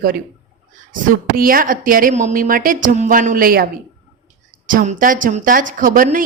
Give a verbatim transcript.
કર્યું. સુપ્રિયા અત્યારે મમ્મી માટે જમવાનું લઈ આવી. જમતા જમતા જ ખબર નહીં